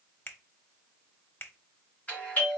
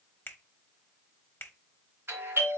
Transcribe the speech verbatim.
(no speech)